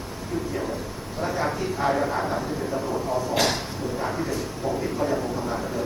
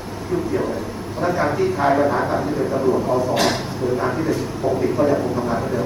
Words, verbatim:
ยุ่งเกี่ยวเลยพนักงานที่คลายปัญหาต่างที่เป็นตำรวจอสหน่วยงานที่เป็นปกติก็ยังคงทำงานเหมือนเดิม